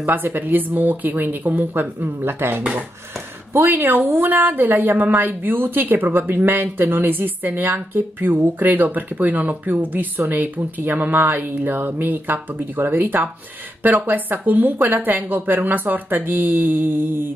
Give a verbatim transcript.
base per gli smoky, quindi comunque mh, la tengo. Poi ne ho una della Yamamai Beauty che probabilmente non esiste neanche più, credo, perché poi non ho più visto nei punti Yamamai il make up, vi dico la verità, però questa comunque la tengo per una sorta di